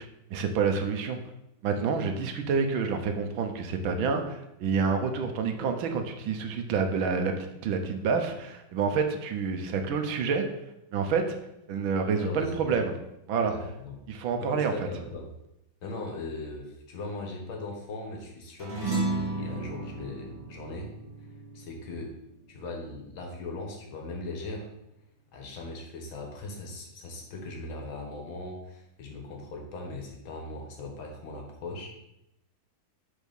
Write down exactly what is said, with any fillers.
Et c'est pas la solution. Maintenant, je discute avec eux, je leur fais comprendre que c'est pas bien, et il y a un retour. Tandis que quand, tu sais, quand tu utilises tout de suite la, la- la petite, la petite baffe, et ben en fait, tu, ça clôt le sujet, mais en fait, ça ne résout pas le problème. Voilà. Il faut en Non, parler en fait. c'est... bah, non, non, euh, tu vois, moi, j'ai pas d'enfant, mais je suis sûr que si un jour je vais, j'en ai, c'est que, tu vois, la violence, tu vois, même légère, ah, jamais je fais ça. Après, ça, se- ça se peut que je m'énerve à un moment et je me contrôle pas, mais c'est pas moi, ça va pas être mon approche.